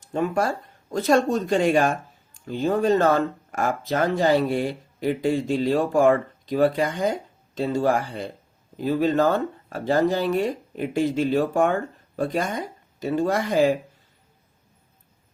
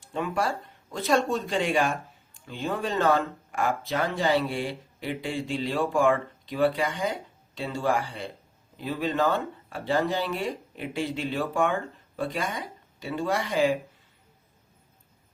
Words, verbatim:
Number पाँच, उछल कूद करेगा। यू विल नॉन, आप जान जाएंगे, इट इज द लियोपार्ड, कि वह क्या है, तेंदुआ है। यू विल नॉन, आप जान जाएंगे, इट इज द लियोपार्ड, वह क्या है, तेंदुआ है।